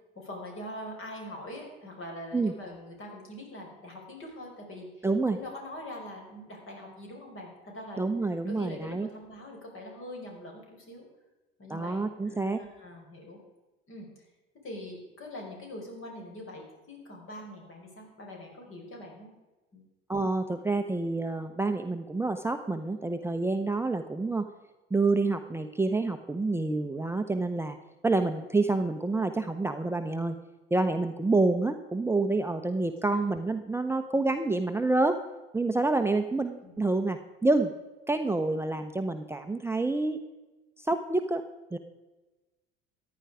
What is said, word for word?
Một phần là do ai hỏi á, hoặc là là nói chung Ừm. là người ta cũng chỉ biết là đại học kiến trúc thôi, tại vì Đúng rồi. cũng đâu có nói ra là đặt đại học gì, đúng hông bạn? Thành ra là Đúng rồi, đúng đôi khi là rồi, cái lúc mà đấy. thông báo thì có vẻ là hơi nhầm lẫn chút xíu, là như vậy. Đó, chính xác. À, hiểu. Ừm, thế thì cứ là những cái người xung quanh này là như vậy, chứ còn ba mẹ bạn thì sao? Ba mẹ bạn có hiểu cho bạn hông? Ừm. Ờ, thực ra thì, ờ, ba mẹ mình cũng rất là sót mình á, tại vì thời gian đó là cũng, ơ, đưa đi học này kia, thấy học cũng nhiều, đó, cho nên là với lại mình thi xong thì mình cũng nói là "Chắc hổng đậu đâu ba mẹ ơi." Thì ba mẹ mình cũng buồn á, cũng buồn tại vì, ờ, tội nghiệp con mình nó nó nó cố gắng vậy mà nó rớt, nhưng mà sau đó ba mẹ mình cũng bình Ừm. thường à. Nhưng cái người mà làm cho mình cảm thấy sốc nhất á là